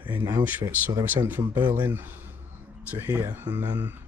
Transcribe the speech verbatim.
in Auschwitz. So they were sent from Berlin to here, and then